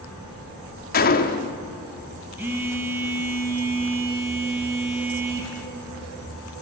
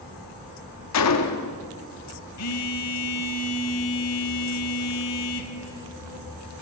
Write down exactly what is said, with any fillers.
(no speech)